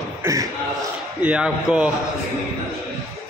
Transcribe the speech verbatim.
ये आपको